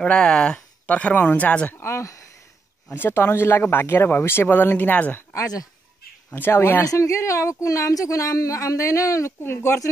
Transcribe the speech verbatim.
एउटा तर्खरमा हुनुहुन्छ आज अनि चाहिँ तनहुँ जिल्लाको भाग्य र भविष्य बदल्ने दिन आज आज अनि चाहिँ अब यहाँ अब कुन नाम छ कुन आम आउँदैन गर्छ